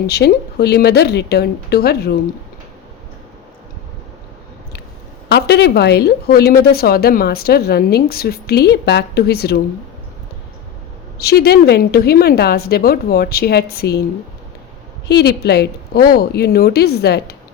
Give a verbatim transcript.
Holy Mother returned to her room. After a while, Holy Mother saw the master running swiftly back to his room. She then went to him and asked about what she had seen. He replied, "Oh, you noticed that?